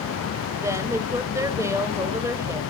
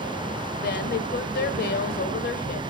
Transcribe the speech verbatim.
Then we put their nails over their foot.